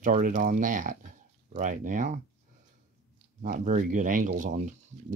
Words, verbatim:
started on that right now. Not very good angles on